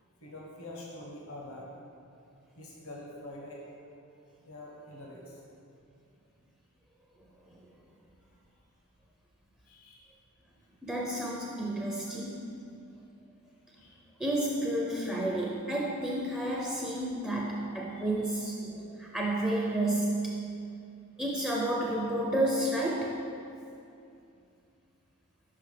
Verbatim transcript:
Philadelphia story are that his girl Friday they are hilarious. That sounds interesting. Is Good Friday. I think I have seen that advance advanced. It's about reporters, right?